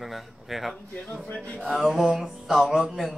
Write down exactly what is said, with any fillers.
นะโอเคครับวงสองลบหนึ่ง